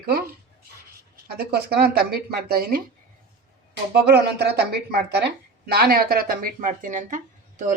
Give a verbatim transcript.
ಅದಕ್ಕೋಸ್ಕರ ನಾನು ತಂಬಿಟ್ಟು ಮಾಡ್ತಾಯಿದ್ದೀನಿ. ಒಬ್ಬೊಬ್ಬರು ಒಂದೊಂದು ಥರ ತಂಬಿಟ್ಟು ಮಾಡ್ತಾರೆ. ನಾನು ಯಾವ ಥರ ತಂಬಿಟ್ಟು ಮಾಡ್ತೀನಿ ಅಂತ ತೋರಿಸ್ತೀನಿ.